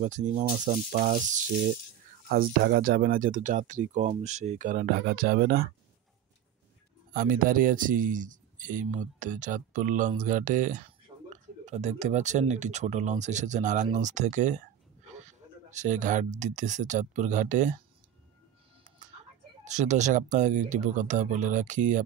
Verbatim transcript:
পাচ্ছেন ইমাম হাসান পাস, সে আজ ঢাকা যাবে না যেহেতু যাত্রী কম, সেই কারণে ঢাকা যাবে না। আমি দাঁড়িয়ে আছি এই মুহূর্তে চাঁদপুর লঞ্চ ঘাটে। দেখতে পাচ্ছেন একটি ছোট লঞ্চ এসেছে নারায়ণগঞ্জ থেকে, সে ঘাট দিতেছে চাঁদপুর ঘাটে। দর্শক আপনাদের একটি কথা বলে রাখি,